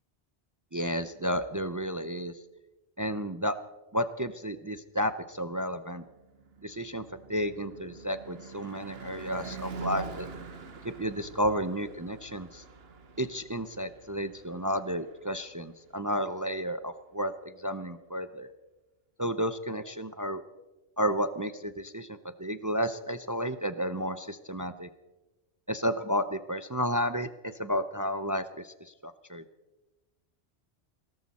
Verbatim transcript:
Yes, there, there really is. And that, what keeps the, this topic so relevant? Decision fatigue intersect with so many areas of life that keep you discovering new connections. Each insight leads to another questions, another layer of worth examining further. So those connections are are what makes the decision fatigue less isolated and more systematic. It's not about the personal habit, it's about how life is structured.